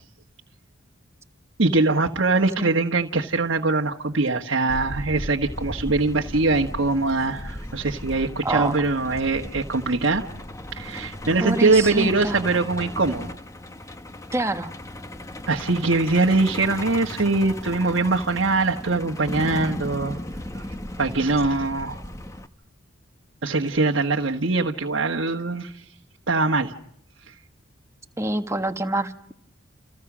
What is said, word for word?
Y que lo más probable es que le tengan que hacer una colonoscopia, o sea, esa que es como súper invasiva, incómoda, no sé si hay escuchado, Oh, pero es, es complicada. No en el sentido de pobrecito. peligrosa, pero como incómodo. Claro. Así que hoy día le dijeron eso y estuvimos bien bajoneadas, la estuve acompañando, para que no, no se le hiciera tan largo el día, porque igual estaba mal. Sí, por lo que más